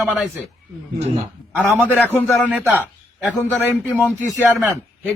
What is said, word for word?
বানাইছে আর আমাদের এখন যারা নেতা, এখন যারা এমপি, মন্ত্রী, চেয়ারম্যান